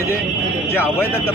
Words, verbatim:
जे अवैध